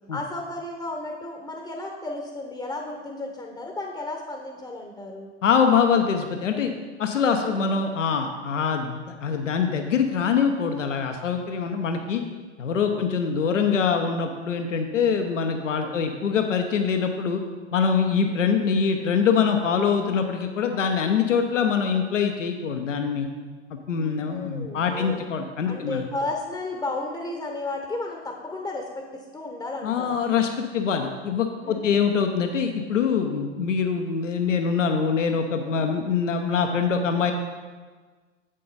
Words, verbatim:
హ్మ్. అసౌకర్యంగా ఉన్నట్టు మనకెలా తెలుస్తుంది? ఎలా గుర్తించొచ్చంటారు? దానికెలా స్పందించాలంటారు? హావభావాలు తెలిసిపోతాయి. అంటే అసలు, అసలు మనం ఆహ్, ఆహ్, ద దాని దగ్గరికి రానివ్వకూడదు. అలాగా అసౌకర్యం అంటే మనకి ఎవరో కొంచెం దూరంగా ఉన్నప్పుడు ఏంటంటే, మనకి వాళ్ళతో ఎక్కువగా పరిచయం లేనప్పుడు, మనం ఈ ట్రెండ్ ఈ ట్రెండ్ మనం ఫాలో అవుతున్నప్పటికి కూడా దాన్ని అన్ని చోట్ల మనం ఇంప్లై చేయకూడదు. దాన్ని హ్మ్. హ్మ్. పాటించకూడదు. అందుకే అంటే మనం పర్సనల్ బౌండరీస్ అనే వాటికి మనం తప్పకుండా రెస్పెక్ట్ ఇస్తూ ఆ! ఉండాలంటారు. రెస్పెక్ట్ ఇవ్వాలి. ఇవ్వకపోతే హ్మ్. ఏమిటవుతుందంటే, ఇప్పుడు మీరు నే నేనున్నాను. నేను ఒక మ నా నా ఫ్రెండ్ ఒక అమ్మాయి